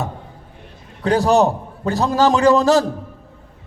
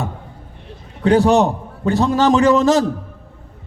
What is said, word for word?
그래서 우리 성남의료원은